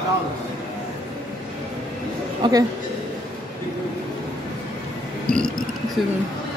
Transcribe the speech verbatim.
Okay. Excuse me.